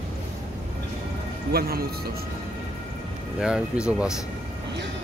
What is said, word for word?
U-Bahn Hamburg-Stop. Ja, irgendwie sowas.